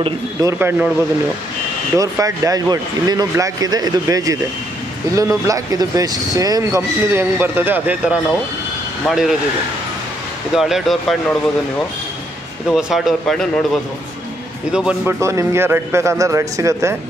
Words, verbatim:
Door pad ನೋಡ್ಬೋದು ನೀವು. Door pad dash board ಇಲ್ಲಿನೂ ಬ್ಲ್ಯಾಕ್ ಇದೆ, ಇದು ಬೇಜ್ ಇದೆ. ಇಲ್ಲೂ ಬ್ಲ್ಯಾಕ್, ಇದು ಬೇಜ್. ಸೇಮ್ ಕಂಪ್ನಿದು ಹೆಂಗೆ ಬರ್ತದೆ ಅದೇ ಥರ ನಾವು ಮಾಡಿರೋದು. ಇದು ಇದು ಹಳೆ ಡೋರ್ ಪ್ಯಾಡ್ ನೋಡ್ಬೋದು ನೀವು. ಇದು ಹೊಸ ಡೋರ್ ಪ್ಯಾಡು ನೋಡ್ಬೋದು. ಇದು ಬಂದ್ಬಿಟ್ಟು ನಿಮಗೆ ರೆಡ್ ಬೇಕಂದ್ರೆ ರೆಡ್ ಸಿಗುತ್ತೆ.